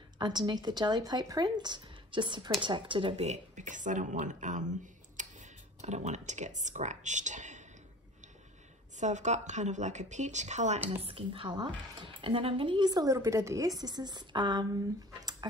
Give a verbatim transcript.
underneath the jelly plate print, just to protect it a bit, because I don't want um, I don't want it to get scratched. So I've got kind of like a peach color and a skin color, and then I'm going to use a little bit of this. This is um, a